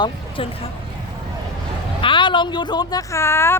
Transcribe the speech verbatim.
เชิญครับอ้าวลง ยูทูบ นะครับ